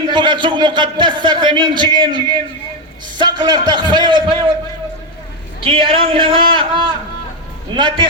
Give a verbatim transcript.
بقى سوق مقدس زمین چین سقل تخفیت کی ارنگ نها نتی